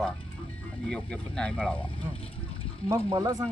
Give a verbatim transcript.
आणि योग्य तो न्याय मिळावा. मग मला सांग